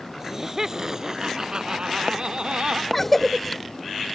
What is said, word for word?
(no speech)